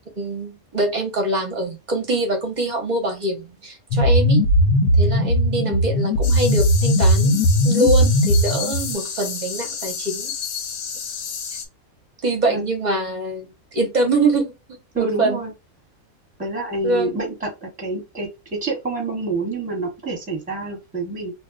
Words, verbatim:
Đợt em còn làm ở công ty và công ty họ mua bảo hiểm cho em ý. Thế là em đi nằm viện là cũng hay được thanh toán luôn, thì đỡ một phần gánh nặng tài chính. Tuy bệnh nhưng mà yên tâm một ừ, đúng phần. Rồi. Với lại ừ. bệnh tật là cái cái cái chuyện không ai mong muốn nhưng mà nó có thể xảy ra được với mình.